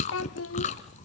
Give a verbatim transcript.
Daddy.